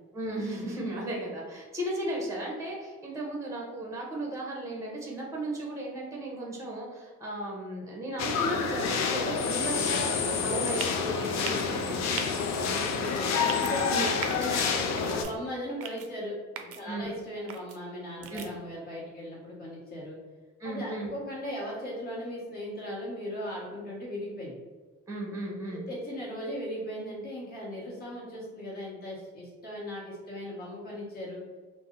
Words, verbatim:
హ్మ్. అదే గదా! చిన్న చిన్న విషయాలు. అంటే ఇంతకుముందు నాకు నాకున్న ఉదాహరణలేంటంటే చిన్నప్పటి నుంచి గూడా ఏంటంటే నేను కొంచెం ఆహ్, హ్మ్, నేను అనుకున్నది జరగాలంటే తొందరగా సమయం ఆ బొమ్మ అదను కొనిచ్చారు. చాలా హ్మ్. ఇష్టమైన బొమ్మ. మీ నాన్నగారు, హ్మ్. అమ్మగారు బయటికెళ్ళినప్పుడు కొనిచ్చారు. అది హ్మ్. హ్మ్. అనుకోకుండా ఎవరి చేతిలోనో మీ స్నేహితురాలో, మీరో ఆడుకుంటుంటే విరిగిపోయింది. హ్మ్. హ్మ్. హ్మ్. తెచ్చిన రోజే విరిగిపోయిందంటే ఇంకా నిరుత్సాహం వచ్చేస్తుంది గదా! ఇంత ఇష్ ఇష్టమైన నాకిష్టమైన బొమ్మ కొనిచ్చారు.